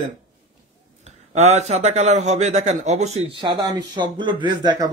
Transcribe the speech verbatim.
সাদা কালার হবে, দেখেন অবশ্যই সাদা, আমি সবগুলো ড্রেস দেখাবো।